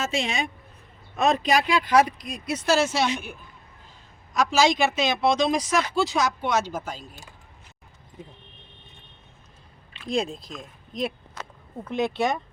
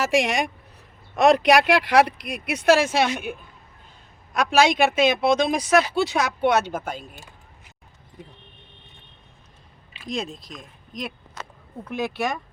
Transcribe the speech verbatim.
आते हैं और क्या क्या खाद कि, किस तरह से हम अप्लाई करते हैं पौधों में, सब कुछ आपको आज बताएंगे। देखो ये देखिए, ये उपले क्या